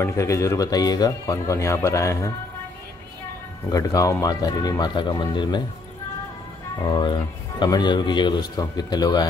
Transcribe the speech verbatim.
Comment करके ज़रूर बताइएगा कौन कौन यहाँ पर आए हैं गढ़गांव माँ तारिणी माता का मंदिर में, और कमेंट ज़रूर कीजिएगा दोस्तों कितने लोग आए हैं।